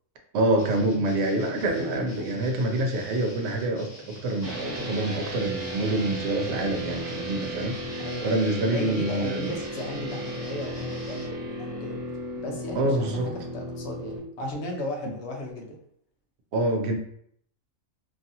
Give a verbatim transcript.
آه، كمُجمل يعني لأ ك يعني هي كمدينة سياحية وكل حاجة هي أك أكتر من تعتبر من أكتر المدن المزدهرة في العالم يعني كمدينة فاهم؟ فأنا بالنسبة لي رايقة جدا يعني الناس بتسألني بقى هناك رايقة وهادية واطمئنان وكده. بس يعني آه مش أحسن حاجة بالضبط. حتى اقتصادي يعني عشان كده جواها حلو، جواها حلو جدا. آه جدًا.